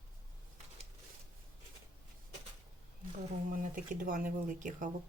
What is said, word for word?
Беру у мене такі два невеликих авокадо.